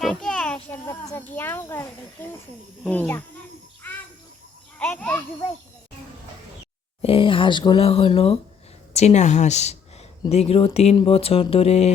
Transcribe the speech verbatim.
এই হাঁসগুলা হলো চীনা হাঁস। দীর্ঘ তিন বছর ধরে